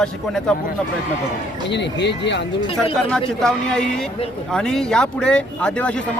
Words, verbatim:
शिकवण्याचा पूर्ण प्रयत्न करू. म्हणजे हे जे आंदोलन सरकारला चेतावणी आहे आणि यापुढे आदिवासी समाज